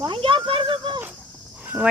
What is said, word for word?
வாங்க பாருங்க.